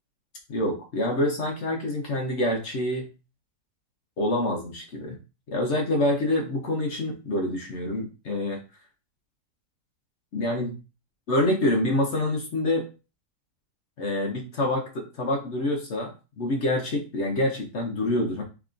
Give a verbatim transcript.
Yok. Ya böyle sanki herkesin kendi gerçeği olamazmış gibi. Ya özellikle belki de bu konu için böyle düşünüyorum. Ee, yani örnek veriyorum, bir masanın üstünde e, bir tabak tabak duruyorsa bu bir gerçektir. Yani gerçekten duruyordur.